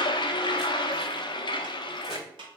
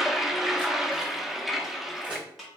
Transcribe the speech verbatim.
(no speech)